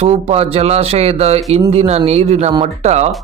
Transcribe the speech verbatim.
ಸ್ತೂಪ ಜಲಾಶಯದ ಇಂದಿನ ನೀರಿನ ಮಟ್ಟ